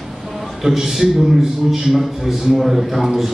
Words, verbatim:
To će sigurno izvući mrtve iz mora tamo